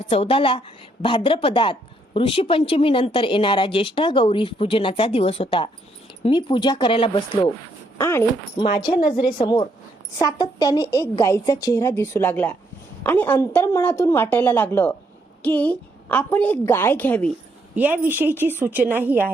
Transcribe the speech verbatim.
चौदाला भाद्रपदात ऋषीपंचमी नंतर येणारा ज्येष्ठा गौरी पूजनाचा दिवस होता. मी पूजा करायला बसलो आणि माझ्या नजरेसमोर सातत्याने एक गायीचा चेहरा दिसू लागला आणि अंतर्मनातून वाटायला लागलं की आपण एक गाय घ्यावी. याविषयीची सूचनाही आहे.